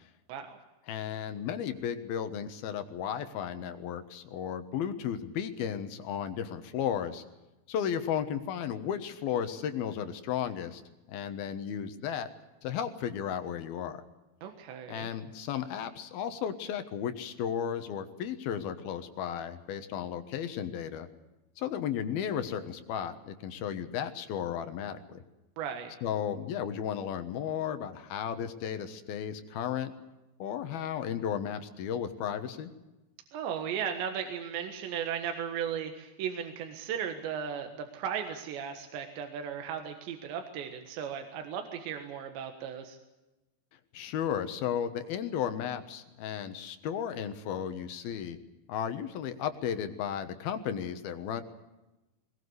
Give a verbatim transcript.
Wow. And many big buildings set up Wi Fi networks or Bluetooth beacons on different floors so that your phone can find which floor's signals are the strongest and then use that to help figure out where you are. Okay. And some apps also check which stores or features are close by based on location data so that when you're near a certain spot, it can show you that store automatically. Right. So, yeah, would you want to learn more about how this data stays current or how indoor maps deal with privacy? Oh, yeah, now that you mention it, I never really even considered the the privacy aspect of it or how they keep it updated. So I'd I'd love to hear more about those. Sure. So, the indoor maps and store info you see are usually updated by the companies that run